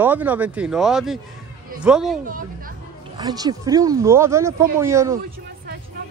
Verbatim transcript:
nove reais e noventa e nove centavos. Vamos... Ah, de frio nove, olha a pamonha no...